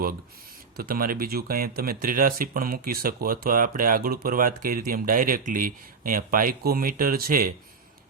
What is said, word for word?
વગ. તો તમારે બીજું કંઈ તમે ત્રિરાશી પણ મૂકી શકો, અથવા આપણે આગળ ઉપર વાત કરી હતી એમ ડાયરેક્ટલી અહીંયા પાઇકોમીટર છે